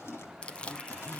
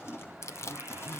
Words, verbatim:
(no speech)